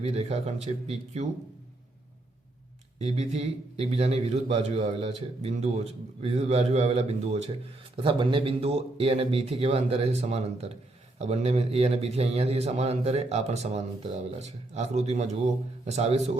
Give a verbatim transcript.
એવી રેખાખંડ છે પી ક્યુ એબીથી એકબીજાની વિરુદ્ધ બાજુએ આવેલા છે બિંદુઓ છે વિરુદ્ધ બાજુએ આવેલા બિંદુઓ છે તથા બંને બિંદુઓ એ અને બીથી કેવા અંતરે છે? સમાન અંતરે. આ બંને એ અને બીથી અહીંયાથી સમાન અંતરે, આ પણ સમાન અંતરે આવેલા છે. આકૃતિમાં જુઓ સાબિત